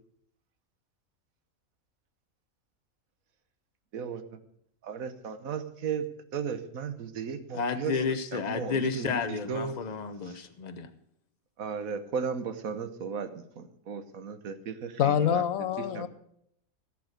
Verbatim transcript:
بیا بالا. آره ساناز که داداش من روز یک مافیا دلش داشتم از دلش در بیاد. من خودم هم داشتم ولی آره خودم با ساناز صحبت میکنم. با ساناز رفیق خیلی وقت پیشم.